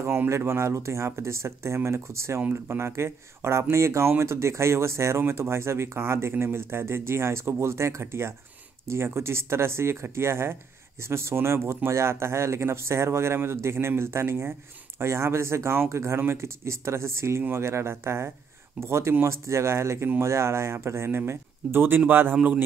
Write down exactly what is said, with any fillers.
Omelette बना लूँ। तो यहाँ पे देख सकते हैं मैंने खुद से ऑमलेट बना के, और आपने ये गांव में तो देखा ही होगा, शहरों में तो भाई साहब ये कहाँ देखने मिलता है। जी हाँ, इसको बोलते हैं खटिया। जी हाँ, कुछ इस तरह से ये खटिया है, इसमें सोने में बहुत मज़ा आता है, लेकिन अब शहर वगैरह में तो देखने मिलता नहीं है। और यहाँ पे जैसे गाँव के घर में कुछ इस तरह से सीलिंग वगैरह रहता है, बहुत ही मस्त जगह है, लेकिन मज़ा आ रहा है यहाँ पर रहने में। दो दिन बाद हम लोग